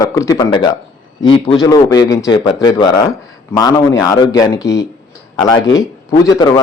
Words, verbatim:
ప్రకృతి పండగ. ఈ పూజలో ఉపయోగించే పత్రి ద్వారా మానవుని ఆరోగ్యానికి, అలాగే పూజ తరువాత